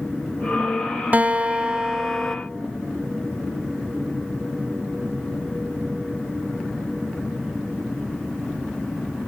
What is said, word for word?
(no speech)